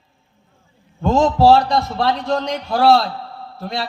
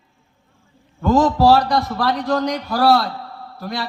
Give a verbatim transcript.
ও পর্দা সুবানি জন্যই ফরজ। তুমি